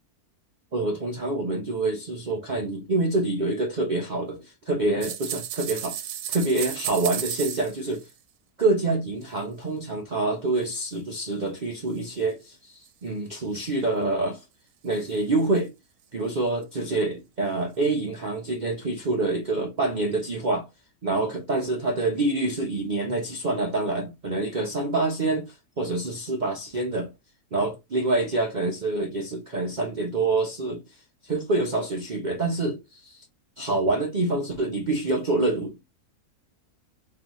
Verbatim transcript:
呃，通常我们就会是说看你，因为这里有一个特别好的、特别不是特别好、特别好玩的现象，就是各家银行通常它都会时不时的推出一些嗯储蓄的那些优惠，比如说这些呃 A 银行今天推出了一个半年的计划，然后可但是它的利率是以年来计算的，当然可能一个三八仙或者是四八仙的。然后另外一家可能是也是可能三点多四，就会有少许区别。但是好玩的地方是你必须要做任务，